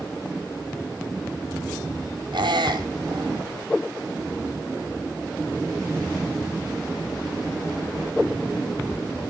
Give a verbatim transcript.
(no speech)